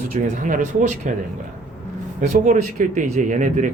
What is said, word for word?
중에서 하나를 소거시켜야 되는 거야. 소거를 시킬 때 이제 얘네들의